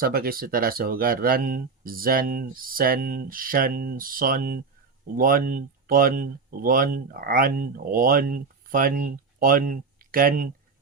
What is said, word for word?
sebagai seterasa hoga ran, zan, san, shan, son, lon, ton, lon, an, ron, fan, on, kan,